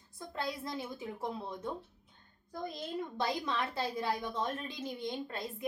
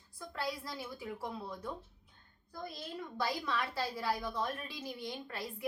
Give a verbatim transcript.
So ಪ್ರೈಸ್ನ ನೀವು ತಿಳ್ಕೊಬೋದು. So ಏನು ಬೈ ಮಾಡ್ತಾ ಇದ್ದೀರಾ ಇವಾಗ ಆಲ್ರೆಡಿ ನೀವು ಏನು ಪ್ರೈಸ್ಗೆ